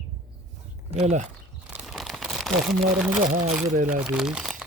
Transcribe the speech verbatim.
Elə toxumlarımızı hazır elədik.